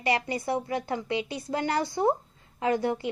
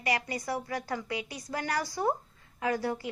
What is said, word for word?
આપણે સૌપ્રથમ પેટીસ બનાવશું। અડધો કિલો